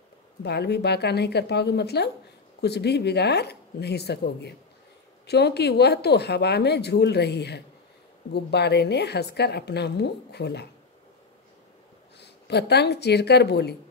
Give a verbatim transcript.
बाल भी बांका नहीं कर पाओगे मतलब कुछ भी बिगाड़ नहीं सकोगे, क्योंकि वह तो हवा में झूल रही है। गुब्बारे ने हंसकर अपना मुंह खोला। पतंग चिढ़कर बोली,